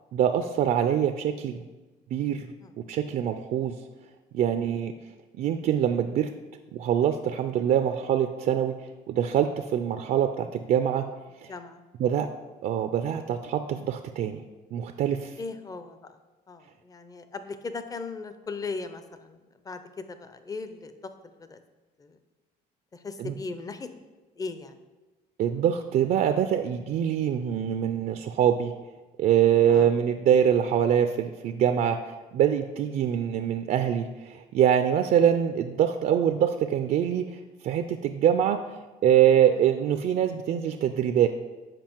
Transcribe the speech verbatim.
ده أثّر عليَّ بشكل كبير إمم. وبشكل ملحوظ، يعني يمكن لمّا كبرت وخلّصت الحمد لله مرحلة ثانوي ودخلت في المرحلة بتاعة الجامعة، جامعة. بدأت آه، بدأت أتحط في ضغط تاني مختلف. إيه هو بقى؟ آه، يعني قبل كده كان الكلية مثلًا، بعد كده بقى إيه ال الضغط اللي بدأت ت تحس بيه من ناحية إيه يعني؟ الضغط بقى بدأ ييجي لي من من صحابي، آآ، آه. من الدايرة اللي حواليّا في ال في الجامعة، بدأت تيجي من من أهلي، يعني مثلًا الضغط أول ضغط كان جاي لي في حتّة الجامعة، آآ، إمم. إنه في ناس بتنزل تدريبات.